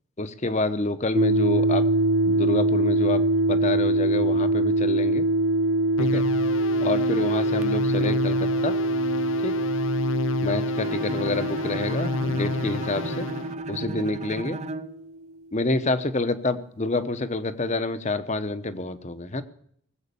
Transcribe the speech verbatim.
उसके बाद लोकल में जो आप दुर्गापुर में जो आप बता रहे हो जगह, वहाँ पे भी चल लेंगे। ठीक है। और फिर वहाँ से हम लोग चले कलकत्ता। ठीक। मैच का टिकट वगैरह बुक रहेगा डेट के हिसाब से, उसी दिन निकलेंगे। मेरे हिसाब से कलकत्ता, दुर्गापुर से कलकत्ता जाने में चार पाँच घंटे बहुत हो गए हैं।